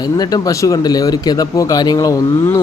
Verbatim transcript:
എന്നിട്ടും പശു കണ്ടില്ലേ ഒരു കിതപ്പോ കാര്യങ്ങളോ ഒന്നും